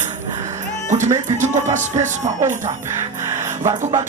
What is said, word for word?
kuti maybe tingopa space pa altar vari kubata